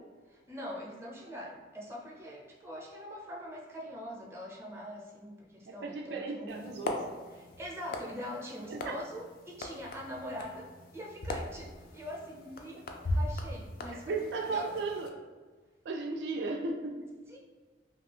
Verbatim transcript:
Não, eles não xingaram. É só porque, tipo, eu acho que era uma forma mais carinhosa dela chamar assim, porque É pra senão também tinha diferenciar dos outros. um. Exato, e dela tinha o esposo e tinha a namorada e a ficante. E eu assim, me rachei. Mas Mas foi tá legal. faltando hoje em dia. Sim.